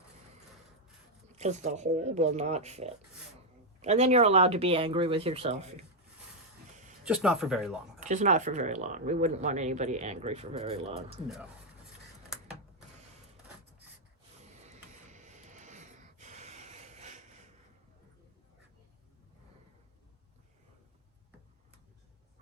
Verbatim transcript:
Because the hole will not fit. And then you're allowed to be angry with yourself. Just not for very long. Just not for very long. We wouldn't want anybody angry for very long. No.